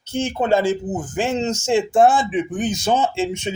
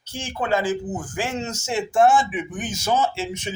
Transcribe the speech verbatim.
qui est condamné pour vingt-sept ans de prison et monsieur